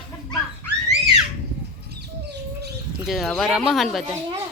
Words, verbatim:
જો હવે રમહન બધા